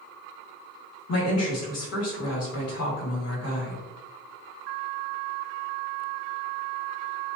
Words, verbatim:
My interest was first roused by talk among our guide.